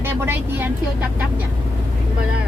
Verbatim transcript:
แต่บ่ได้เทียนเที่ยวจับจับเนี่ยบ่ได้